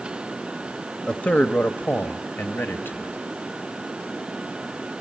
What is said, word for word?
A third wrote a poem and read it.